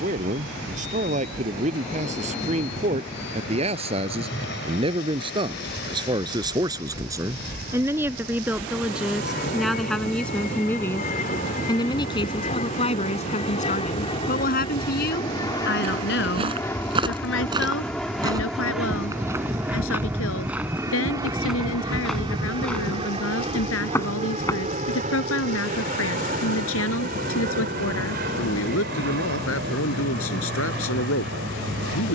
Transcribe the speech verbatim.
Weird one. The Starlight could have ridden past the Supreme Court at the ass sizes and never been stopped, as far as this horse was concerned. In many of the rebuilt villages, now they have amusements and movies. And in many cases, public libraries have been started. What will happen to you? I don't know. But for myself, I know quite well. I shall be killed. Then, extended entirely around the room, above and back of all these groups, is a profile map of France, from the Channel to the Swiss border. And we lifted him off after undoing some straps and a rope.